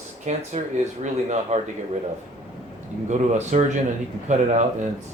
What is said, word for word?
Cancer is really not hard to get rid of. You can go to a surgeon and he can cut it out, and it's